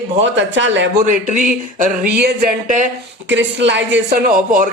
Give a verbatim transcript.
बहुत अच्छा laboratory reagent है क्रिस्टलाइजेशन ऑफ